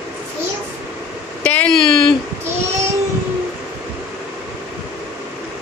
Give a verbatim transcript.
Ten.